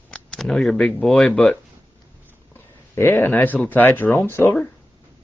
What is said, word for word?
I know you're a big boy, but yeah, nice little tie. Jerome Silver.